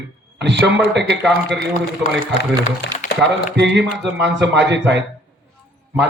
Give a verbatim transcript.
आणि शंभर टक्के काम करेल एवढी मी तुम्हाला खात्री देतो, कारण तेही माझं माणसं माझेच आहेत.